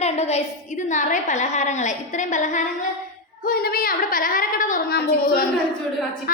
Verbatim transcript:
കണ്ടോ ഗൈസ്, ഇത് നിറയെ പലഹാരങ്ങളെ ഇത്രയും പലഹാരങ്ങൾ. ഓ എന്താ അവിടെ പലഹാരക്കട തുറങ്ങാൻ പോകും.